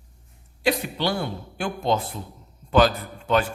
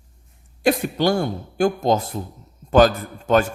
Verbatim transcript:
Esse plano eu posso, pode, pode